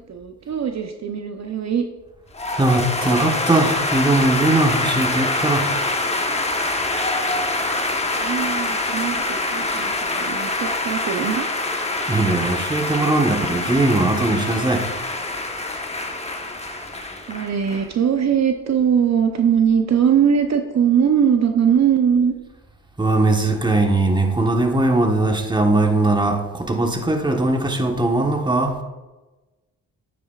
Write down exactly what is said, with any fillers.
享受してみるがよい。わかったわかった。二度も言うな。教えてやったら。いや、教えてもらうんだからゲームは後にしなさい。あれ、恭平と共に戯れたく思うのだがの。上目遣いに猫なで声まで出して甘えるなら言葉遣いからどうにかしようと思わんのか。